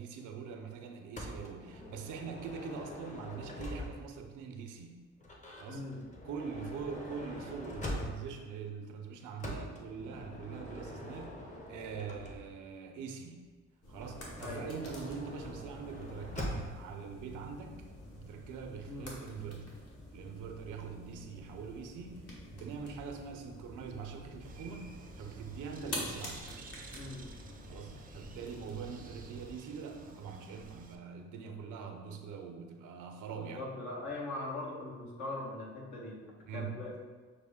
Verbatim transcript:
اي سي ضروري، انا محتاج انقل اي سي ضروري، بس احنا كده كده اصلا ما عندناش اي حاجه في مصر بتنقل دي سي خلاص. كل فوق كل فوق الترانزميشن الترانزميشن عندنا كلها كلها بلا استثناء اي سي خلاص. فانت انت ماشي بس عندك بتركبها على البيت، عندك بتركبها باختلاف الانفرتر، الانفرتر ياخد الدي سي يحوله اي سي. بنعمل حاجه اسمها سينكرونايز مع شبكه الحكومه، فبتديها انت خلاص. فبالتالي موضوع ان انت تديها دي سي لا طبعا مش هينفع، الدنيا كلها هتبوظ كده وتبقى خراب يعني. لا ايوه، برضه كنت مستغرب من الحته دي. كان